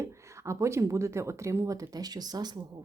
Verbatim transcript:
а потім будете отримувати те, що заслуговуєте.